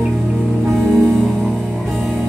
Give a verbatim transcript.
(no speech)